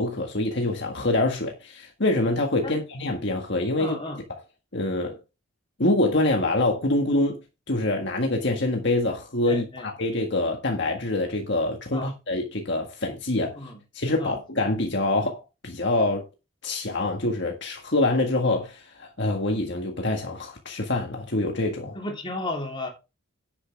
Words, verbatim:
渴，所以他就想喝点水。为什么他会边锻炼边喝？因为嗯，如果锻炼完了，咕咚咕咚，就是拿那个健身的杯子喝一大杯这个蛋白质的这个冲泡的这个粉剂，其实饱腹感比较比较强，就是吃喝完了之后，呃，我已经就不太想喝吃饭了，就有这种。那不挺好的吗？